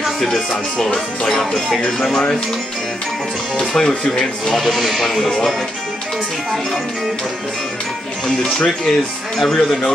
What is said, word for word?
just did this on slowest until I got the fingers memorized. Yeah. Just playing with two hands is a lot different than playing with one. And the trick is every other note.